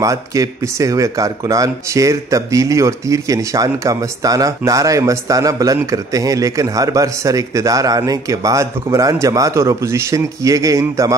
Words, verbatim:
जमात के पिसे हुए कारकुनान शेर, तब्दीली और तीर के निशान का मस्ताना नारा मस्ताना बुलंद करते हैं, लेकिन हर बार सर इक़्तिदार आने के बाद हुक्मरान जमात और अपोजिशन किए गए इन तमाम